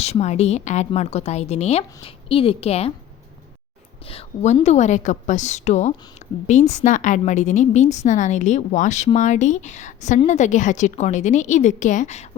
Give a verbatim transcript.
ಮಾಡಿ ಆ್ಯಡ್ ಮಾಡ್ಕೋತಾ ಇದ್ದೀನಿ. ಇದಕ್ಕೆ ಒಂದೂವರೆ ಕಪ್ಪಷ್ಟು ಬೀನ್ಸ್ನ ಆ್ಯಡ್ ಮಾಡಿದ್ದೀನಿ. ಬೀನ್ಸ್ನ ನಾನಿಲ್ಲಿ ವಾಶ್ ಮಾಡಿ ಸಣ್ಣದಾಗೆ ಹಚ್ಚಿಟ್ಕೊಂಡಿದ್ದೀನಿ. ಇದಕ್ಕೆ